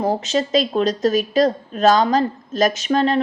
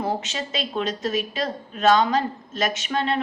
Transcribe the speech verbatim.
மோட்சத்தை கொடுத்துவிட்டு ராமன் லக்ஷ்மணனுடன்